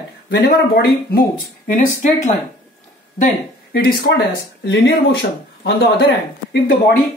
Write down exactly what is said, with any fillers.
whenever a body moves in a straight line, then it is called as linear motion. On the other hand, if the body